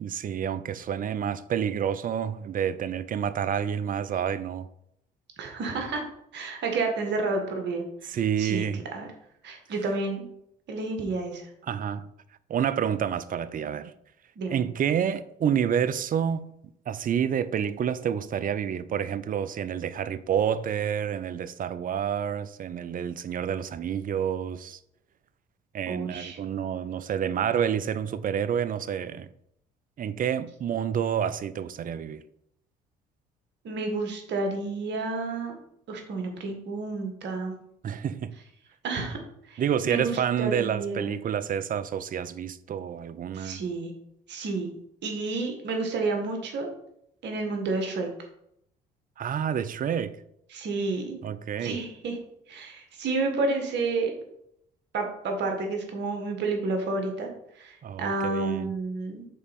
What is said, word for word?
Sí, aunque suene más peligroso de tener que matar a alguien más, ay, no. A quedarte encerrado por vida. Sí, Sí, claro. Yo también elegiría esa. ajá. Una pregunta más para ti, a ver. Dime. ¿En qué universo así de películas te gustaría vivir? Por ejemplo, si en el de Harry Potter, en el de Star Wars, en el del Señor de los Anillos, en Ush. alguno, no sé, de Marvel y ser un superhéroe, no sé. ¿En qué mundo así te gustaría vivir? Me gustaría. Ush, qué buena pregunta. Digo, si Me eres fan de las gustaría. películas esas o si has visto alguna. Sí, sí. Y me gustaría mucho en el mundo de Shrek. Ah, de Shrek. Sí, Ok. sí. Sí me parece, a- aparte que es como mi película favorita. Oh, qué bien.